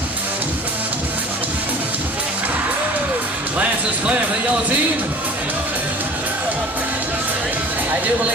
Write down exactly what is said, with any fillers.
Lance is playing for the yellow team. I do believe